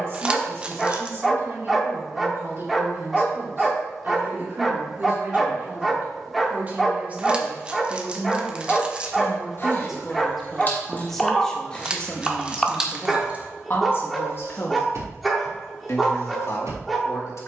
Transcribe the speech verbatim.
See, its position so high before one called it Wilhelm's Post, after the colonel whose regiment held it. Fourteen years later there was another and more famous ordnance post on the south shore of the Saint Lawrence from Quebec, opposite Wolfe's Cove. Did you hear the flower or its